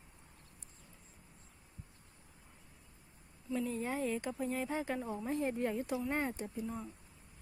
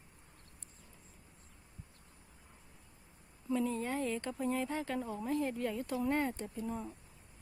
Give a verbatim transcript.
มื้อนี้ยายเอ๋กับพ่อใหญ่พากันออกมาเฮ็ดเวียกอยู่ตรงหน้าจ้ะพี่น้อง